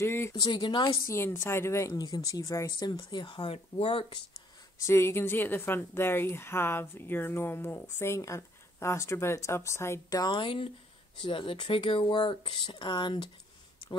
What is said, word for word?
do. So you can now see inside of it, and you can see very simply how it works. So you can see at the front there you have your normal thing, and the Astrobot it's upside down so that the trigger works, and